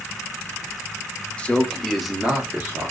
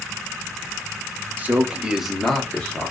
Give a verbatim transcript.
Silk is not the song.